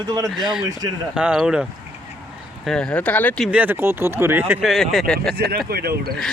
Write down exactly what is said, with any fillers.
তোমার দেয়া মুশকিল না হ্যাঁ ওড়া হ্যাঁ তাহলে টিপ দিয়ে আছে কোত কোত করে আমি যেটা কইরা উড়াই